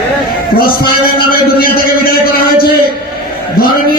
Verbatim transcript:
ক্রসফায়ারের নামে দুনিয়া থেকে বিদায় করা হয়েছে।